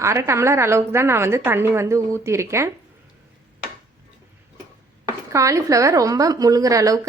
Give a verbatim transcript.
அரை டம்ளர் அளவுக்கு தான் நான் வந்து தண்ணி வந்து ஊற்றிருக்கேன். காலிஃப்ளவர் ரொம்ப முழுகிற அளவுக்கு